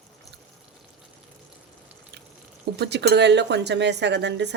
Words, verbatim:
ఉప్పు చిక్కుడుకాయల్లో కొంచెం వేసా కదండి